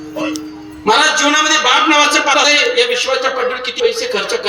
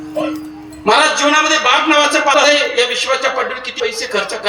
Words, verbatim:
मला जीवनामध्ये बाप नावाचं पात्र आहे, या विश्वाच्या पाठीवर किती पैसे खर्च